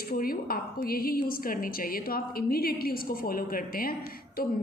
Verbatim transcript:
For you, आपको यही use करनी चाहिए, तो आप इमीडिएटली उसको फॉलो करते हैं। तो